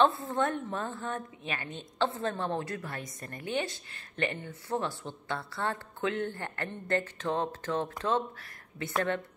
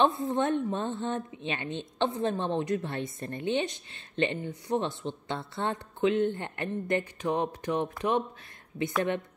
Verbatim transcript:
أفضل ما هذا يعني أفضل ما موجود بهاي السنة. ليش؟ لأن الفرص والطاقات كلها عندك توب توب توب بسبب